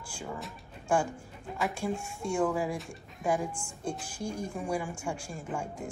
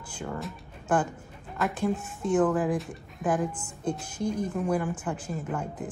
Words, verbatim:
sure, but I can feel that it that it's itchy even when I'm touching it like this.